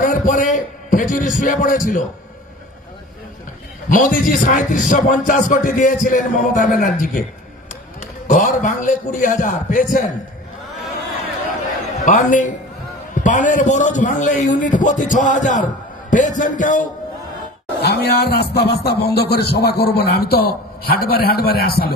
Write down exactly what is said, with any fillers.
পরে খেজুরি শুয়ে পড়েছিল। মোদীজি সাঁত্রিশশো পঞ্চাশ কোটি দিয়েছিলেন মমতা ব্যানার্জিকে। ঘর ভাঙলে কুড়ি হাজার পেয়েছেন? পাননি। পানের বরজ ভাঙলে ইউনিট প্রতি ছ হাজার পেয়েছেন কেউ? আমি আর রাস্তা বাস্তা বন্ধ করে সভা করব না, আমি তো হাটবারে হাটবারে আসামি।